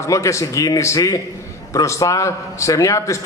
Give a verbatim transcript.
και συγκίνηση μπροστά σε μια από τις